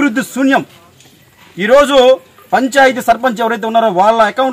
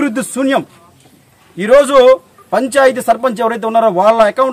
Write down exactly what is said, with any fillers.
అభివృద్ధి శూన్యం. ఈరోజు పంచాయతీ సర్పంచ్ ఎవరైతే ఉన్నారో వాళ్ళ అకౌంట్